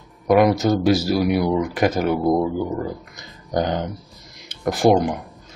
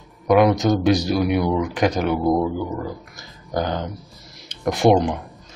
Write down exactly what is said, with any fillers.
parameter based on your catalog or your uh, format.